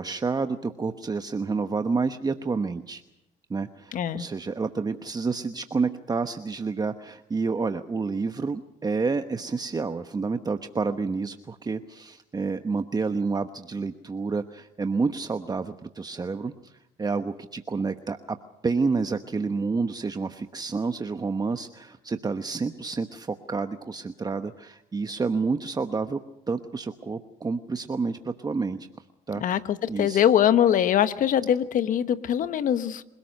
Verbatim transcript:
achado, o teu corpo esteja sendo renovado, mas e a tua mente, né? Ou É. seja, ela também precisa se desconectar, se desligar. E olha, o livro é essencial, é fundamental. Eu te parabenizo porque é, manter ali um hábito de leitura é muito saudável para o teu cérebro. É algo que te conecta apenas àquele mundo, seja uma ficção, seja um romance. Você está ali cem por cento focada e concentrada. E isso é muito saudável tanto para o seu corpo como principalmente para a tua mente, tá? Ah, com certeza. Isso. Eu amo ler. Eu acho que eu já devo ter lido pelo menos